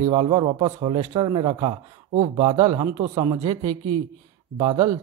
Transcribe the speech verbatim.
Revolver वापस holster में रखा। उफ बादल, हम तो समझे थे कि बादल